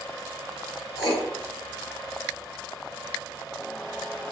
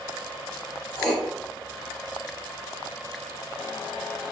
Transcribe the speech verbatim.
(no speech)